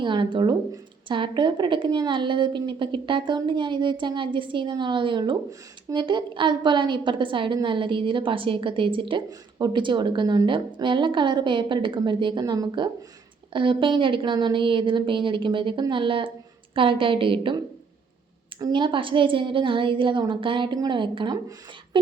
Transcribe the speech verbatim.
കാണത്തുള്ളൂ. Chart paper എടുക്കുന്നതാണ് നല്ലത്. പിന്നെ ഇപ്പോൾ കിട്ടാത്തതുകൊണ്ട് ഞാൻ ഇത് വെച്ച് അങ്ങ് അഡ്ജസ്റ്റ് ചെയ്യുന്നതെന്നുള്ളതേ ഉള്ളൂ. എന്നിട്ട് അതുപോലെ തന്നെ ഇപ്പുറത്തെ സൈഡും നല്ല രീതിയിൽ പശയൊക്കെ തേച്ചിട്ട് ഒട്ടിച്ച് കൊടുക്കുന്നുണ്ട്. വെള്ള കളർ പേപ്പർ എടുക്കുമ്പോഴത്തേക്കും നമുക്ക് പെയിൻറ്റ് അടിക്കണമെന്നുണ്ടെങ്കിൽ ഏതെങ്കിലും പെയിൻറ്റ് അടിക്കുമ്പോഴത്തേക്കും നല്ല കറക്റ്റായിട്ട് കിട്ടും. ഇങ്ങനെ പശ തേച്ച് കഴിഞ്ഞിട്ട് നല്ല രീതിയിൽ അത് ഉണക്കാനായിട്ടും കൂടെ വെക്കണം.